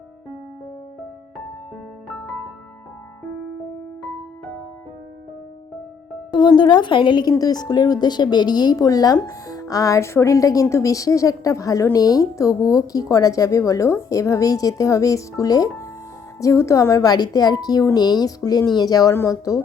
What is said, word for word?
বন্ধুরা ফাইনালি কিন্তু স্কুলের উদ্দেশ্যে বেরিয়েই পড়লাম। আর শরীরটা কিন্তু বিশেষ একটা ভালো নেই, তবুও কি করা যাবে বলো, এভাবেই যেতে হবে স্কুলে, যেহেতু আমার বাড়িতে আর কেউ নেই স্কুলে নিয়ে যাওয়ার মতো।